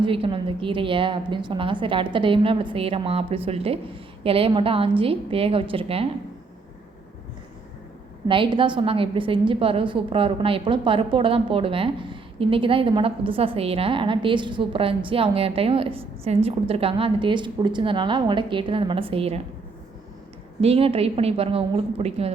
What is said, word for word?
ஆஞ்சி வைக்கணும் இந்த கீரையை அப்படின்னு சொன்னாங்க. சரி அடுத்த டைமில் அப்படி செய்கிறோமா அப்படின்னு சொல்லிட்டு இலையை மட்டும் ஆஞ்சி வேக வச்சுருக்கேன். நைட்டு தான் சொன்னாங்க இப்படி செஞ்சு பாரு சூப்பராக இருக்கும். நான் எப்பொழுதும் பருப்போடு தான் போடுவேன், இன்றைக்கி தான் இது மட்டும் புதுசாக செய்கிறேன். ஆனால் டேஸ்ட்டு சூப்பராக இருந்துச்சு. அவங்க டைம் செஞ்சு கொடுத்துருக்காங்க, அந்த டேஸ்ட்டு பிடிச்சதுனால அவங்கள்ட்ட கேட்டு தான் இந்த மட்டும் செய்கிறேன். நீங்களும் ட்ரை பண்ணி பாருங்கள், உங்களுக்கு பிடிக்கும்.